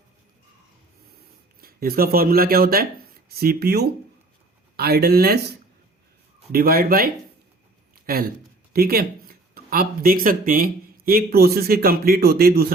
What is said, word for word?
इसका फॉर्मूला क्या होता है, CPU idleness divide by L. ठीक है, आप देख सकते हैं एक प्रोसेस के कंप्लीट होते ही दूसरा